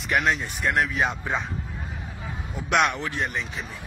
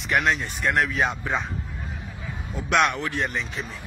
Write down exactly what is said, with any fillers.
Scanner, scanner, we are bra. Oba, what do you link me?